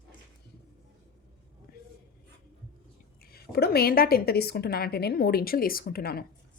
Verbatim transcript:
ఇప్పుడు main dot ఎంత తీసుకుంటున్నాను అంటే నేను మూడు ఇంచులు తీసుకుంటున్నాను.